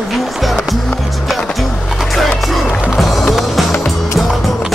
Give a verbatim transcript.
Rules gotta do what you gotta do. Stay true.